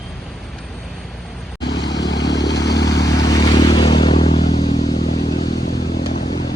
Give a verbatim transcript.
(no speech)